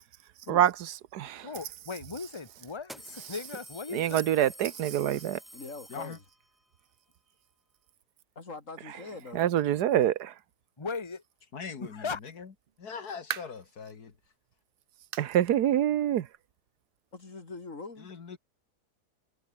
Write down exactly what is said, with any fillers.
Rocks. Oh, wait, what is it? What? Nigga? What you ain't gonna do that thick nigga like that. Yeah, okay. That's what I thought you said, though. That's what you said. Wait. Playing with me, nigga. Shut up, faggot. What you just do? You rolling?